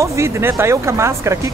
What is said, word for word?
Covid, né? Tá eu com a máscara aqui.